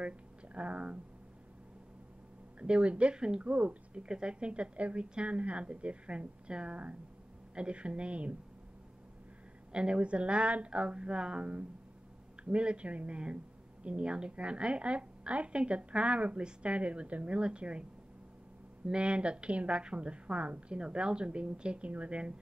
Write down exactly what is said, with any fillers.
worked uh, there were different groups, because I think that every town had a different uh, a different name, and there was a lot of um, military men in the underground. I, I I think that probably started with the military men that came back from the front. You know, Belgium being taken within